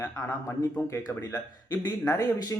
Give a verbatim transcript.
ஆனால் மன்னிப்பும் கேட்க விடல. இப்படி நிறைய விஷயங்கள்